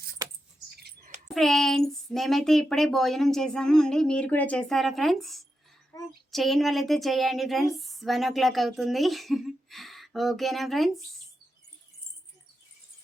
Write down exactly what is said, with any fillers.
Friends మేమైతే ఇప్పుడే భోజనం చేసాము అండి. మీరు కూడా చేస్తారా ఫ్రెండ్స్? చేయని వాళ్ళైతే చేయండి ఫ్రెండ్స్. వన్ ఓ క్లాక్ అవుతుంది. ఓకేనా ఫ్రెండ్స్?